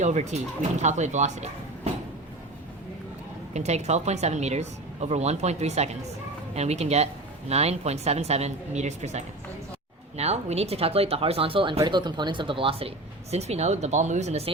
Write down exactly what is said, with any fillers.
Over t, we can calculate velocity. We can take twelve point seven meters over one point three seconds, and we can get nine point seven seven meters per second. Now, we need to calculate the horizontal and vertical components of the velocity. Since we know the ball moves in the same